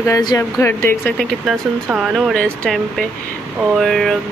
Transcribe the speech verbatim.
guys जी आप घर देख सकते हैं कितना सुनसान हो रहा है इस टाइम पे, और